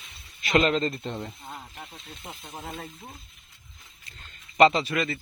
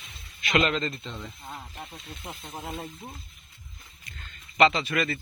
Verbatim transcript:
শোলা বেঁধে দিতে হবে। হ্যাঁ, তারপর চেষ্টা করা লাগবে, পাতা ঝুড়ে দিতে